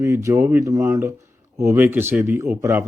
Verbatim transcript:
ਵੀ ਜੋ ਵੀ ਡਿਮਾਂਡ ਹੋਵੇ ਕਿਸੇ ਦੀ ਉਹ ਪ੍ਰਾਪਤ